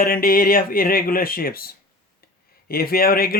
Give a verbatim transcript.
and area of irregular shapes. If you have regular